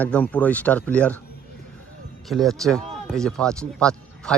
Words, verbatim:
একদম পুরো star player খেলে যাচ্ছে। এই যে পাঁচ পাঁচ